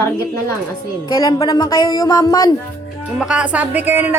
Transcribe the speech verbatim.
Target na lang, asin. Kailan ba naman kayo yumaman? Kung makasabi kayo na